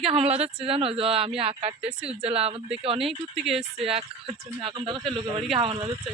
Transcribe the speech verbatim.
হামলা যাচ্ছে জানো, আমি আঁক কাটতেছি, উজ্জ্বলা আমার দেখে অনেক দূর থেকে এসছে আঁক করার জন্য, এখন দেখো সে লোকের বাড়িকে হামলা যাচ্ছে।